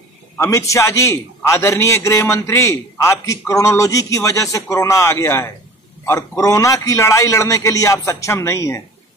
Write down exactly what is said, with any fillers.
अमित शाह जी, आदरणीय गृह मंत्री, आपकी क्रोनोलॉजी की वजह से कोरोना आ गया है और कोरोना की लड़ाई लड़ने के लिए आप सक्षम नहीं है।